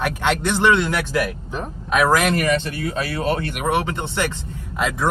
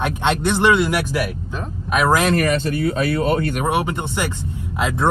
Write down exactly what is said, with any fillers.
I, I, this is literally the next day. Yeah. I ran here. I said, "Are you, are you?" Oh, he's like, "We're open till six." I drove.